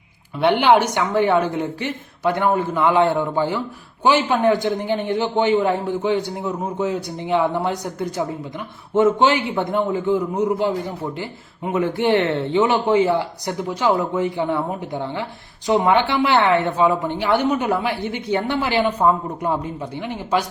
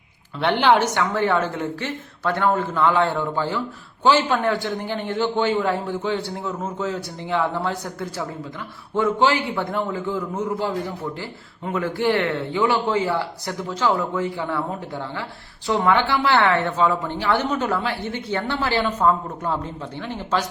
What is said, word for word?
வெள்ளை ஆடு செம்மறி ஆடுகளுக்கு பார்த்தீங்கன்னா உங்களுக்கு நாலாயிரம் ரூபாயும், கோழி பண்ணை வச்சிருந்தீங்க நீங்க இதுவே கோழி ஒரு ஐம்பது கோழி வச்சிருந்தீங்க, ஒரு நூறு கோழி வச்சிருந்தீங்க, அந்த மாதிரி செத்துருச்சு அப்படின்னு பார்த்தீங்கன்னா ஒரு கோழிக்கு பார்த்தீங்கன்னா உங்களுக்கு ஒரு நூறு ரூபாய் வீதம் போட்டு உங்களுக்கு எவ்வளோ கோழி செத்து போச்சோ அவ்வளோ கோழிக்கான அமௌண்ட் தராங்க. ஸோ மறக்காம இதை ஃபாலோ பண்ணீங்க. அது மட்டும் இல்லாமல் இதுக்கு எந்த மாதிரியான ஃபார்ம் கொடுக்கலாம் அப்படின்னு பார்த்தீங்கன்னா நீங்க